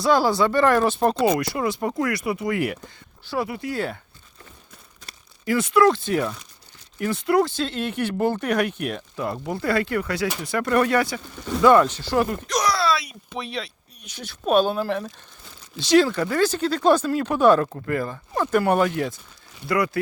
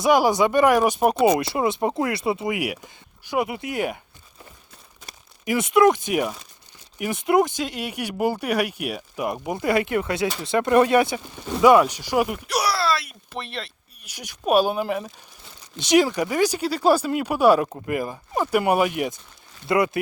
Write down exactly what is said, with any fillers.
Зала, забирай, розпаковуй. Що розпакуєш, то твоє. Що тут є? Інструкція. Інструкція і якісь болти-гайки. Так, болти-гайки в хазяйстві все пригодяться. Далі, що тут? Ай, пояй, щось впало на мене. Жінка, дивись, який ти класний мені подарок купила. От ти молодець. Дроти.